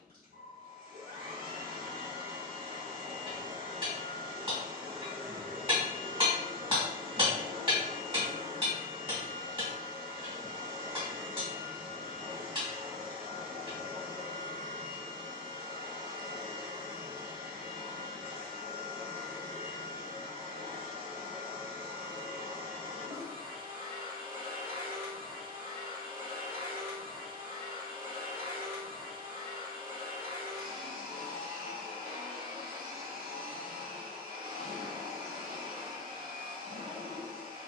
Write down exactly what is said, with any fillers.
(no speech)